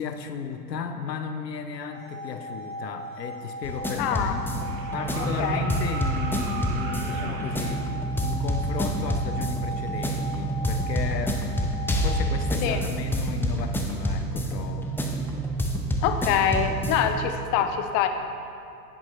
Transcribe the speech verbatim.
piaciuta, ma non mi è neanche piaciuta e ti spiego perché. Ah, particolarmente okay. in, diciamo così, in confronto a stagioni precedenti, perché forse questa sì. è stata meno innovativa, ecco, trovo. Ok, no, ci sta, ci sta.